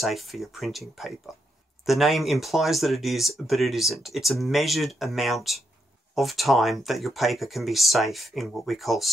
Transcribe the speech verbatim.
safe for your printing paper. The name implies that it is, but it isn't. It's a measured amount of time that your paper can be safe in what we call